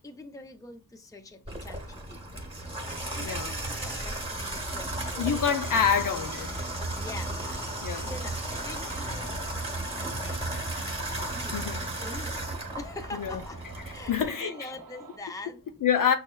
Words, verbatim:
Even though you're going to search it in ChatGPT, Yeah. You can't add on it. yeah, Yeah. still not there. Yeah. You notice that? Yeah.